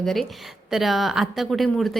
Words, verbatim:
वगैरे. तर आत्ता कुठे मुहूर्त